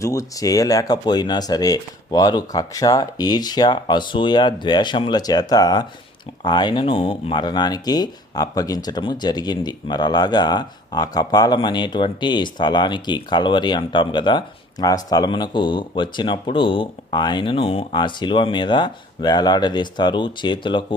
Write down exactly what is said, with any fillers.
రుజువు చేయలేకపోయినా సరే వారు కక్ష, ఈర్ష్య, అసూయ, ద్వేషముల చేత ఆయనను మరణానికి అప్పగించటము జరిగింది. మరి అలాగా ఆ కపాలం అనేటువంటి స్థలానికి, కల్వరి అంటాం కదా, ఆ స్థలమునకు వచ్చినప్పుడు ఆయనను ఆ శిలువ మీద వేలాడదీస్తారు. చేతులకు